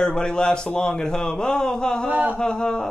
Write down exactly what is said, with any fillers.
Everybody laughs along at home. Oh, ha, ha, ha, ha.